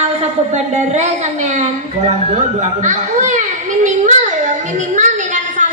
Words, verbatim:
usah beban darah sampean. Aku ya minimal ya minimal nih kan